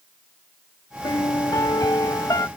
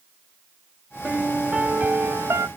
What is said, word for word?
(no speech)